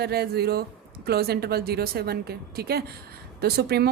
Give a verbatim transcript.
कर रहा है ज़ीरो क्लोज इंटरवल जीरो से वन के, ठीक है। तो सुप्रीमो